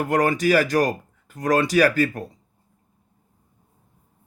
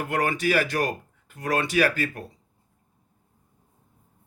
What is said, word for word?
volunteer job, to volunteer people.